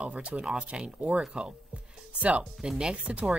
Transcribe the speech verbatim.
over to an off-chain oracle. So the next tutorial